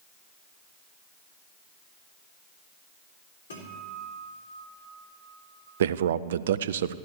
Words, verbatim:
They have robbed the Duchess of